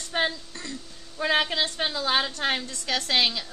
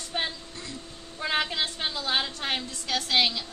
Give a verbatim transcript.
spend, we're not going to spend a lot of time discussing